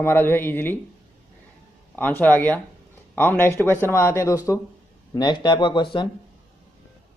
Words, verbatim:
हमारा जो है इजीली आंसर आ गया। अब हम नेक्स्ट क्वेश्चन में आते हैं दोस्तों। नेक्स्ट टाइप का क्वेश्चन,